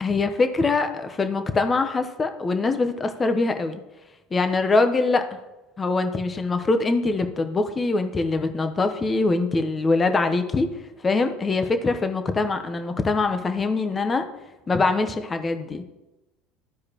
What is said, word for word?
هي فكرة في المجتمع حاسة، والناس بتتأثر بيها قوي. يعني الراجل لا، هو انتي مش المفروض انتي اللي بتطبخي وانتي اللي بتنظفي وانتي الولاد عليكي، فاهم؟ هي فكرة في المجتمع، انا المجتمع مفهمني ان انا ما بعملش الحاجات دي.